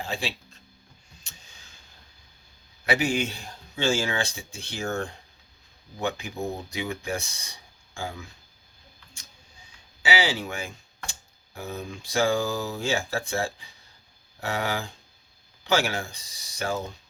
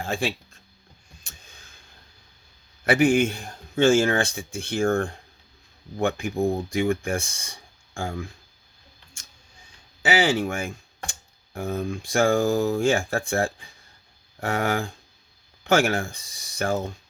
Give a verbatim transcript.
I think I'd be really interested to hear what people will do with this. Um, anyway, um, so yeah, that's that. Uh, probably gonna sell